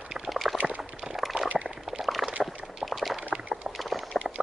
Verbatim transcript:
(no speech)